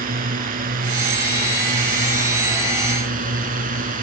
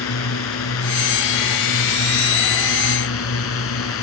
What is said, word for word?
(no speech)